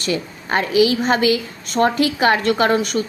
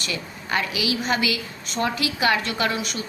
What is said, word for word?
আর এইভাবে সঠিক কার্যকারণ সূত্র